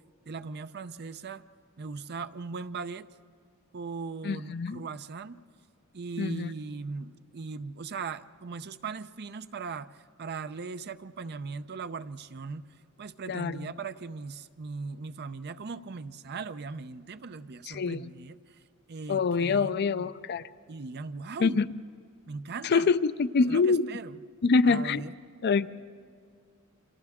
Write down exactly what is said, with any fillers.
de la comida francesa, me gusta un buen baguette con Ujú, croissant ujú. y, y, o sea, como esos panes finos para, para darle ese acompañamiento, la guarnición, pues Claro, pretendida para que mis, mi, mi familia como comensal, obviamente, pues los voy a sí, sorprender, eh, obvio, que, obvio, Oscar. y digan, wow, me encanta, eso es lo que espero. A ver. Ok.